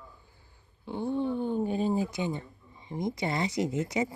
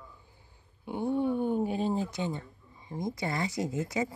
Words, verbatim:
うん、ガルナちゃんの。みーちゃん足出ちゃった。